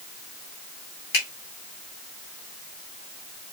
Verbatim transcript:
(no speech)